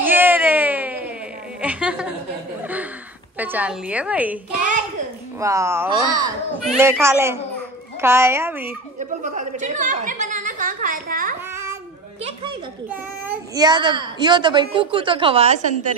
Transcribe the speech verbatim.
ये रे पहचान लिए भाई। वाह ले खा ले, खाया अभी। एप्पल बता दे बेटा, आपने बनाना कहाँ खाया था? केक खाएगा? केक या तो यो तो भाई कुकू तो खवा संतरे।